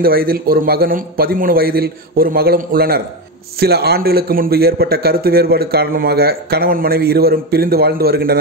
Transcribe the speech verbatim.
வயதில் ஒரு மகனும் பதிமூணு வயதில் ஒரு மகளும் உள்ளனர். சில ஆண்டுகளுக்கு முன்பு ஏற்பட்ட கருத்து வேறுபாடு காரணமாக கணவன் மனைவி இருவரும் பிரிந்து வாழ்ந்து வருகின்றனர்.